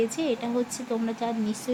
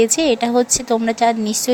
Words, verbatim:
এটা হচ্ছে তোমরা যা নিশ্চয়ই